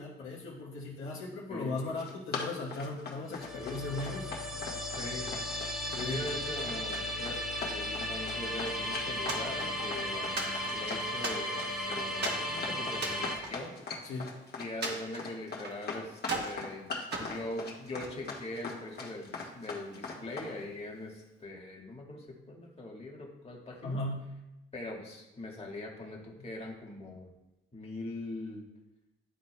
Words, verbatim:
el precio, porque si te das siempre por lo más barato, te puedes sacar nuevas experiencias, ¿no? Sí, sí, de hecho, sí. Y ya de donde que literal, este, yo, yo chequeé el precio del, del display ahí en este, no me acuerdo si fue en Mercado Libre o cuál página, Ajá. pero pues me salía, ponle tú que eran como mil,